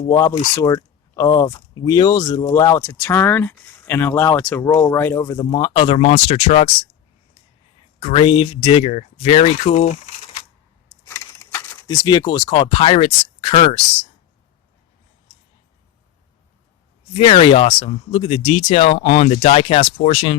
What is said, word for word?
wobbly sort of wheels that will allow it to turn and allow it to roll right over the mo other monster trucks. Grave Digger, very cool. This vehicle is called Pirate's Curse. Very awesome. Look at the detail on the die-cast portion.